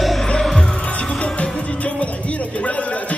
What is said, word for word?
지금도 백구지 전부 다 이렇게 나서야지.